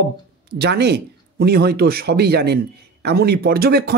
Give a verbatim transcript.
জানে, উনি হয়তো সবই জানেন, এমনই পর্যবেক্ষণ